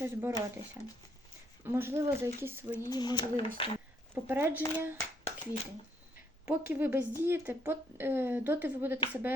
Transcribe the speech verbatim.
щось боротися. Можливо, за якісь свої можливості. Попередження, квітень. Поки ви бездієте, доти ви будете себе